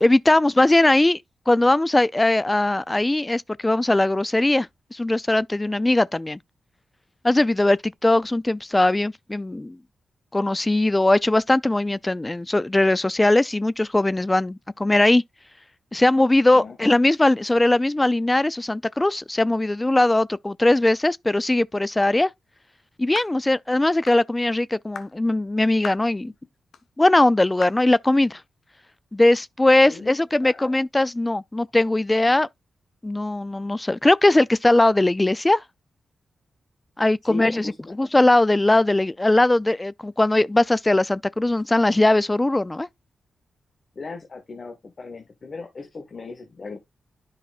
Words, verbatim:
Evitamos, más bien ahí, cuando vamos a- a- a- ahí es porque vamos a la grosería. Es un restaurante de una amiga también. Has debido ver TikToks, un tiempo estaba bien, bien conocido, ha hecho bastante movimiento en, en so- redes sociales y muchos jóvenes van a comer ahí. Se ha movido en la misma, sobre la misma Linares o Santa Cruz, se ha movido de un lado a otro como tres veces, pero sigue por esa área. Y bien, o sea, además de que la comida es rica, como mi, mi amiga, ¿no? Y buena onda el lugar, ¿no? Y la comida. Después, eso que me comentas, no, no tengo idea. No, no, no sé. Creo que es el que está al lado de la iglesia. Hay Sí, comercios y justo. justo al lado del lado de la, ig- al lado de, eh, como cuando vas hasta la Santa Cruz, donde están las llaves Oruro, ¿no ve? Le has atinado totalmente. Primero, esto que me dices de